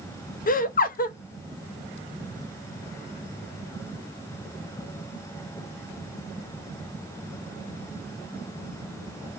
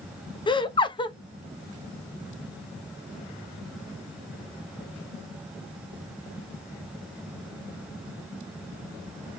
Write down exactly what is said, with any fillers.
(no speech)